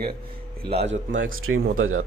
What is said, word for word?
इलाज उतना एक्सट्रीम होता जाता है।